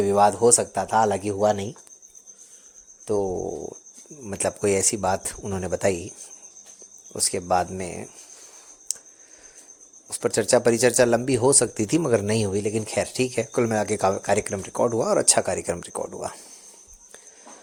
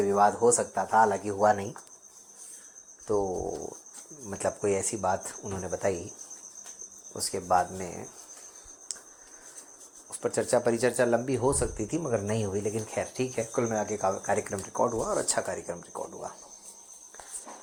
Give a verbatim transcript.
विवाद हो सकता था, हालांकि हुआ नहीं। तो मतलब कोई ऐसी बात उन्होंने बताई, उसके बाद में उस पर चर्चा परिचर्चा लंबी हो सकती थी मगर नहीं हुई। लेकिन खैर ठीक है, कुल मिला के कार्यक्रम रिकॉर्ड हुआ और अच्छा कार्यक्रम रिकॉर्ड हुआ।